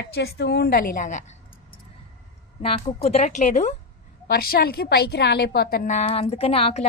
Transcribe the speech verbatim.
Cut చేస్తూ ఉండాలి ఇలాగా. నాకు కుదరట్లేదు, వర్షాలకి పైకి రాలేకపోతున్నా, అందుకని ఆకులు